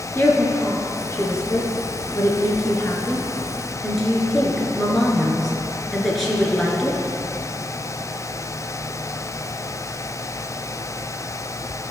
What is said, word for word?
Dear Papa, she whispered, would it make you happy? And do you think Mama knows, and that she would like it?